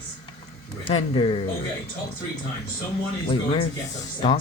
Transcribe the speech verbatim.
Fender. Okay, top three times someone is Wait, going to get upset.